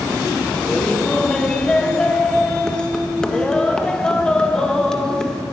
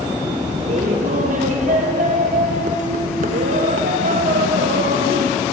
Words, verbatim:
(no speech)